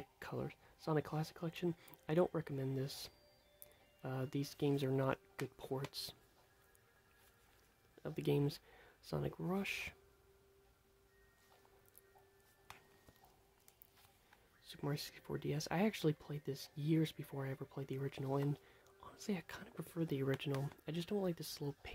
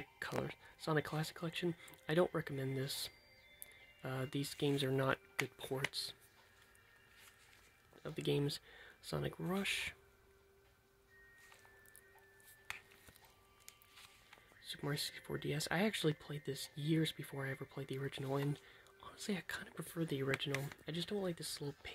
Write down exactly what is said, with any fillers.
colors. Sonic Classic Collection. I don't recommend this. Uh, these games are not good ports of the games. Sonic Rush. Super Mario sixty-four D S. I actually played this years before I ever played the original, and honestly, I kind of prefer the original. I just don't like the slow pace.